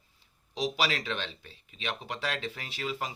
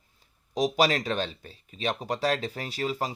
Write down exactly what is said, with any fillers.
open interval पे, क्योंकि आपको पता है डिफरेंशिएबल फंक्शन